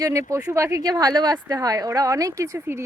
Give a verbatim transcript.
জন্য পশু পাখিকে ভালোবাসতে হয়, ওরা অনেক কিছু ফিরিয়ে